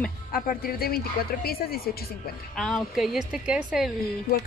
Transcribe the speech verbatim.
A partir de veinticuatro piezas, dieciocho cincuenta. Ah, ok. ¿Y este qué es el...?